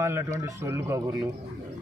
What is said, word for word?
వాళ్ళటువంటి సొల్లు కబుర్లు